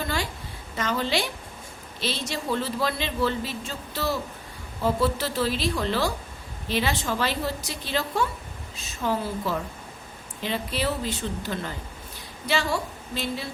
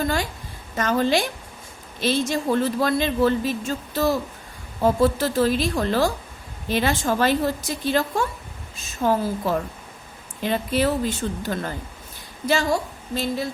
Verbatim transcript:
নয়, তাহলে এই যে হলুদ বর্ণের গোলবীজযুক্ত অপত্য তৈরি হলো, এরা সবাই হচ্ছে কীরকম? সংকর। এরা কেউ বিশুদ্ধ নয়। যা হোক, মেন্ডেল